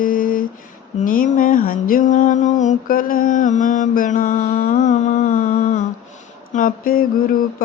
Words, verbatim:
ਨੀ ਮੈਂ ਹੰਝੂਆਂ ਨੂੰ ਕਲਮ ਬਣਾਵਾਂ, ਆਪੇ ਗੁਰੂ